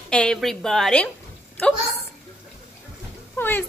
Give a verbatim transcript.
Everybody. Oops. Who is